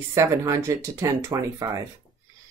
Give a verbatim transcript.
seven hundred to ten twenty-five.